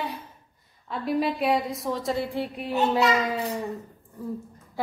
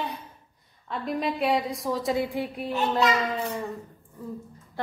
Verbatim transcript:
अभी मैं कह सोच रही थी कि मैं